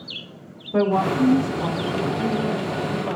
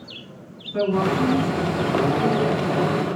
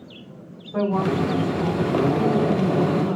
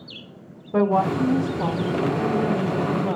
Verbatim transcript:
By walking this path,